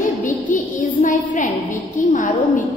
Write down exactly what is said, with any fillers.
Vicky is my friend. Vicky મારો મિત્ર